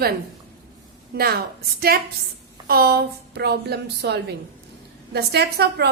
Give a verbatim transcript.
Now, steps of problem solving. The steps of problem